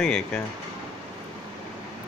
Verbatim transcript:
नहीं है क्या?